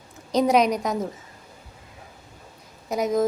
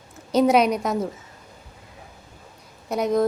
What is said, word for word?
इंद्रायणी तांदूळ त्याला व्यवस्थित